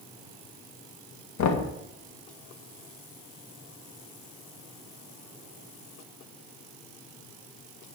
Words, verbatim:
(no speech)